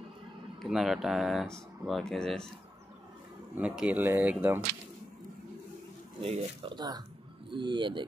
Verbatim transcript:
कितना काटा है वाकई जैसे नकीले एकदम। ये देख